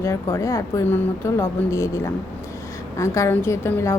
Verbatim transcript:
ভাজার পরে আর পরিমাণ মতো লবণ দিয়ে দিলাম, কারণ যেহেতু আমি লাউ